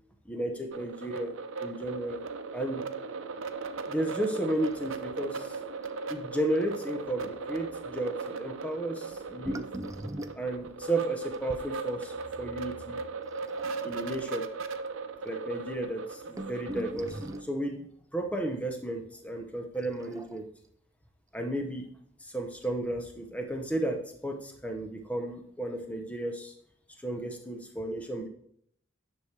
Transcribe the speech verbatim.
United Nigeria in general. And there's just so many things because it generates income, it creates jobs, it empowers youth, and serves as a powerful force for unity in a nation like Nigeria that's very diverse. So with proper investments and transparent management and maybe some strong grassroots, I can say that sports can become one of Nigeria's strongest tools for nation.